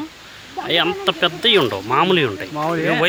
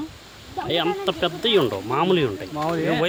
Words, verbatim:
అవి అంత పెద్దవి ఉండవు, మామూలువి ఉంటాయి.